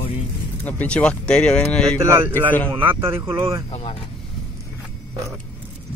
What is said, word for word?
Una pinche bacteria, ven ahí. Esta es la, la limonata, dijo Logan. Cámara.